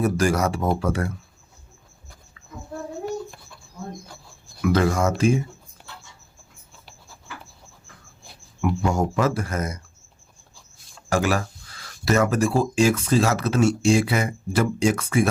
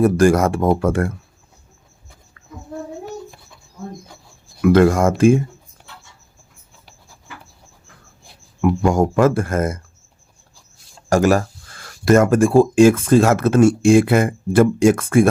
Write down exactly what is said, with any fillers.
द्विघात बहुपद है, द्विघातीय बहुपद है। अगला तो यहाँ पे देखो x की घात कितनी एक है, जब x की